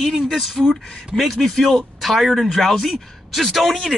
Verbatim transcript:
Eating this food makes me feel tired and drowsy, just don't eat it.